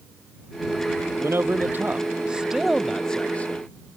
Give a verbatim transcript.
Went over in the top. Still not sexy.